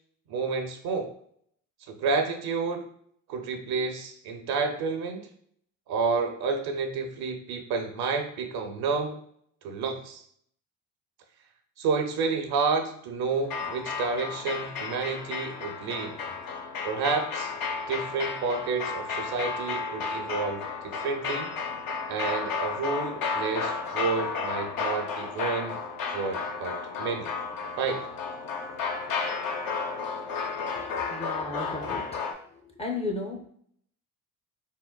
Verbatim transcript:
moments more. So, gratitude could replace entitlement, or alternatively, people might become numb to loss. So, it's very hard to know which direction humanity would lead. Perhaps different pockets of society would evolve differently, and a rule-less world might not be one world but many. Right? Yeah, right. And you know,